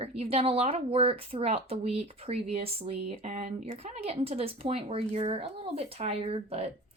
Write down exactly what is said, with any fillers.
You've done a lot of work throughout the week previously, and you're kind of getting to this point where you're a little bit tired, but